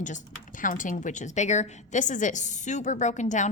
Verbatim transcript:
just counting which is bigger. This is it super broken down